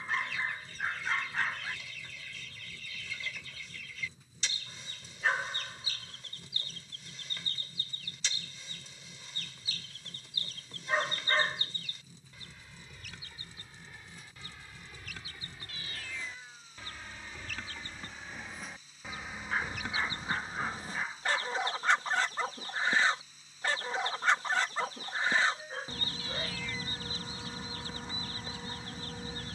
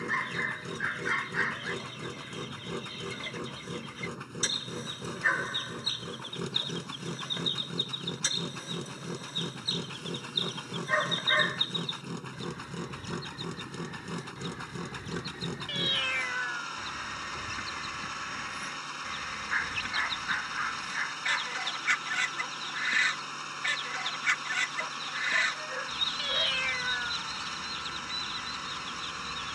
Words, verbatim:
(no speech)